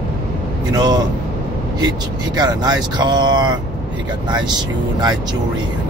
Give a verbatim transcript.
You know, he he got a nice car, he got nice shoe, nice jewelry.